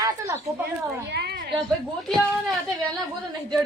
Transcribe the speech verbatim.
આ તો લખો પકડો ભાઈ ગોતી આવો ને આ તે વેલા ગોતો નહીં